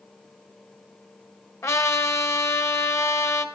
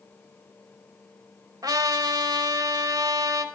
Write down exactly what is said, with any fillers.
(no speech)